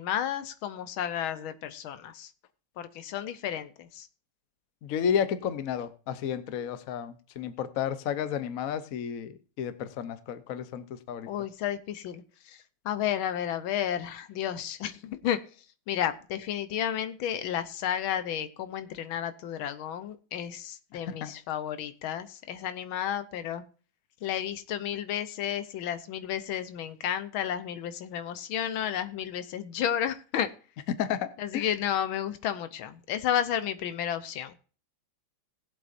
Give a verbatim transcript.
Animadas como sagas de personas, porque son diferentes. Yo diría que combinado, así entre, o sea, sin importar sagas de animadas y, y de personas. ¿Cuál- ¿Cuáles son tus Uy, favoritos? está difícil. A ver, a ver, a ver. Dios. Mira, definitivamente la saga de Cómo entrenar a tu dragón es de mis favoritas. Es animada, pero la he visto mil veces y las mil veces me encanta, las mil veces me emociono, las mil veces lloro. Así que no, me gusta mucho. Esa va a ser mi primera opción.